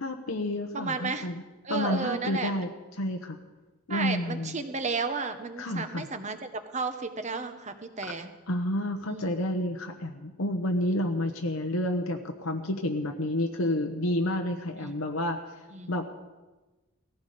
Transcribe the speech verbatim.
ห้าปีหรือเปล่าประมาณไหมน่าจะเออประมาณเออห้านั่นแหละปีได้มันใช่ค่ะใช่อืมมันชินไปแล้วอ่ะมันค่ะสาไม่สาค่ะมารถจะกลับเข้าออฟฟิศไปได้หรอกค่ะพี่แต่อ่าเข้าใจได้เลยค่ะแอมโอ้วันนี้เรามาแชร์เรื่องเกี่ยวกับความคิดเห็นแบบนี้นี่คือดีมากเลยค่ะแออืมมแบบว่าอืมแบบ